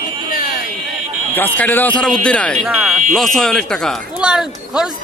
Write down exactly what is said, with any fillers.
গাছ কাটে দেওয়া ছাড়া বুদ্ধি নাই, লস হয় অনেক টাকা।